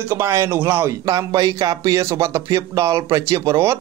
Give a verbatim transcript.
các bài nụ lòi đam bay cà pia sờ vật tập hiệp đònประเจี๊ยบรถ